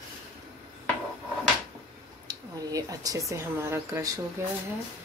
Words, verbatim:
और ये अच्छे से हमारा क्रश हो गया है।